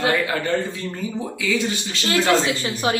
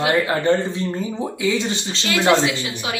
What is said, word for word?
Bye adult we mean वो as restriction में डाल देते हैं। सॉरी